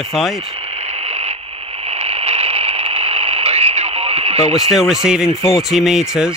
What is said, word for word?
Fight. But we're still receiving forty meters.